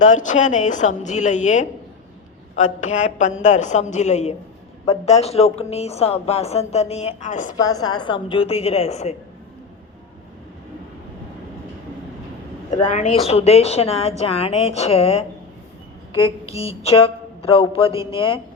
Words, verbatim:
દર છે ને એ સમજી લઈએ. અધ્યાય પંદર સમજી લઈએ. બધા શ્લોકની ભાષાંતરની આસપાસ આ સમજૂતી જ રહેશે. રાણી સુદેશના જાણે છે કે કીચક દ્રૌપદીને